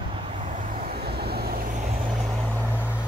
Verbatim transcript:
(no speech)